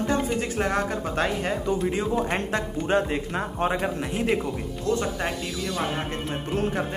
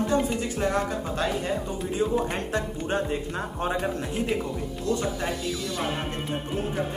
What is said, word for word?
Quantum physics लगाकर बताई है, तो वीडियो को एंड तक पूरा देखना। और अगर नहीं देखोगे, हो सकता है टीवी वाले आके तुम्हें प्रून कर दे